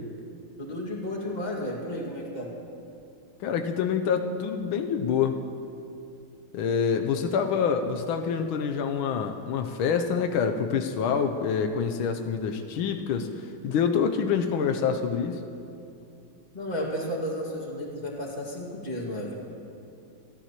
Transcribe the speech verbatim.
Eu tô de boa demais, velho. Por aí, como é que tá? Cara, aqui também tá tudo bem de boa. É, você tava, você tava querendo planejar uma, uma festa, né, cara, pro pessoal é, conhecer as comidas típicas. E daí eu tô aqui pra gente conversar sobre isso. Não, é, o pessoal das Nações Unidas vai passar cinco dias no avião.